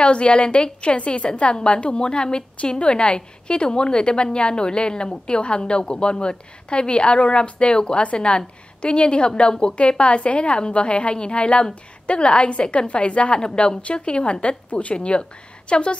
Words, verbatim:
Theo The Atlantic, Chelsea sẵn sàng bán thủ môn hai mươi chín tuổi này khi thủ môn người Tây Ban Nha nổi lên là mục tiêu hàng đầu của Bournemouth thay vì Aaron Ramsdale của Arsenal. Tuy nhiên, thì hợp đồng của Kepa sẽ hết hạn vào hè hai nghìn không trăm hai mươi lăm, tức là anh sẽ cần phải gia hạn hợp đồng trước khi hoàn tất vụ chuyển nhượng. Trong suốt